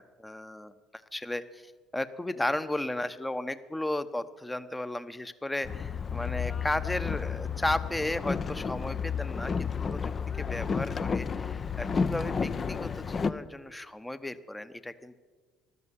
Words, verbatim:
আ আসলে আ খুবই দারুণ বললেন। আসলে অনেকগুলো তথ্য জানতে পারলাম। বিশেষ করে মানে কাজের চাপে হয়তো সময় পেতেন না। কিন্তু প্রযুক্তিকে ব্যবহার করে আ কিভাবে ব্যক্তিগত জীবনের জন্য সময় বের করেন এটা কিন্তু